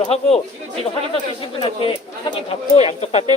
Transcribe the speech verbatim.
하고 지금 확인서 쓰신 분한테 확인 받고 양쪽 다 떼고